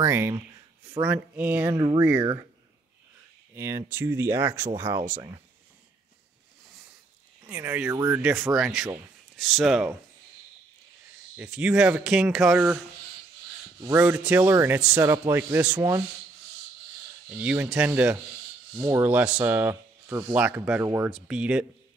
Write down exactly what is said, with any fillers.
frame, front and rear, and to the axle housing. You know, your rear differential. So, if you have a King Cutter rototiller and it's set up like this one, and you intend to more or less, uh, for lack of better words, beat it,